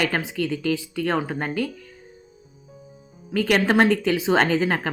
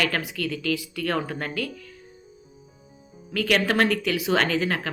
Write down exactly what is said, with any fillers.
ఐటమ్స్కి ఇది టేస్టీగా ఉంటుందండి. మీకు ఎంతమందికి తెలుసు అనేది నాకు